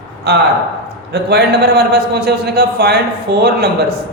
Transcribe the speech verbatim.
Are. Required number हमारे पास कौन से, उसने कहा फाइंड फोर नंबर्स,